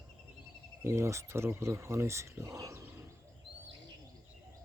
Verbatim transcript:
এই রাস্তার উপরে পানি ছিল।